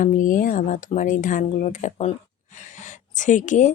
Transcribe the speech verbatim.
নামিয়ে আবার তোমার এই ধানগুলোকে এখন ছেঁকে